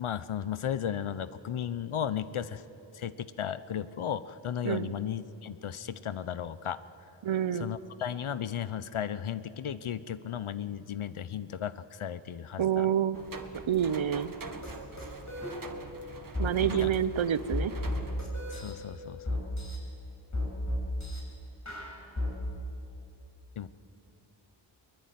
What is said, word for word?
まあ、その、まあ、それぞれの国民を熱狂させてきたグループをどのようにマネジメントしてきたのだろうか。うん、その答えにはビジネスの使える普遍的で究極のマネジメントのヒントが隠されているはずだ。おー、いいね。マネジメント術ね。そうそうそうそう。